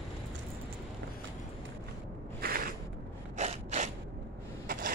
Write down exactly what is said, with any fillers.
(no speech)